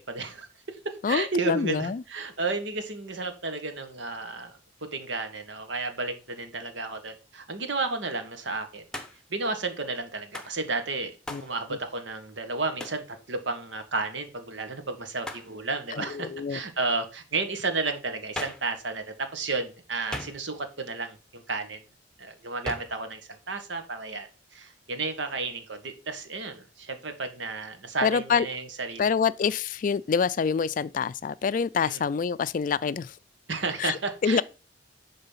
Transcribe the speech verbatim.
Pa din. Oh, Yung bin talaga? oo, hindi kasing sarap talaga ng, ah, puting kanin 'no, kaya balik na din talaga ako dun. Ang ginawa ko na lang na sa akin, binawasan ko na lang talaga kasi dati umaabot Mm. ako ng dalawa minsan tatlo pang, ah, kanin 'pag lalo na 'pag masarap yung ulam, 'di ba? Oo. Oo, ngayon isa na lang talaga, isang tasa na lang tapos yun, ah, sinusukat ko na lang yung kanin. Ah, gumagamit ako ng isang tasa para 'yan, yun na yung kakainin ko di ta's ayun, siyempre 'pag na Pero nasanay mo pan na yung sarili pero mo what if yun 'di ba sabi mo isang tasa, pero yung tasa Mm. mo yung kasing laki ng